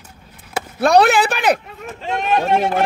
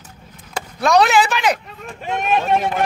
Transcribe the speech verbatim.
లావులు వెళ్ళిపోండి.